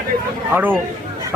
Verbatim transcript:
আরও